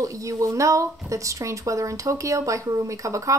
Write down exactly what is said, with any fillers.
You will know that Strange Weather in Tokyo by Harumi Kawakami